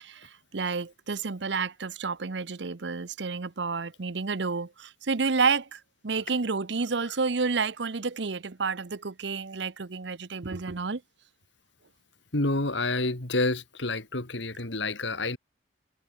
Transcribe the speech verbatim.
Like the simple act of chopping vegetables, stirring a pot, kneading a dough. So do you like making rotis also? You like only the creative part of the cooking, like cooking vegetables and all? No, I just like to create in like a, I